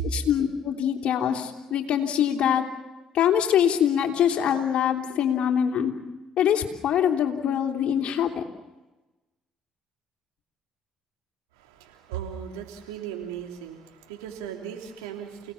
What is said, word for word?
small details, we can see that chemistry is not just a lab phenomenon, it is part of the world we inhabit. Oh, that's really amazing because uh, this chemistry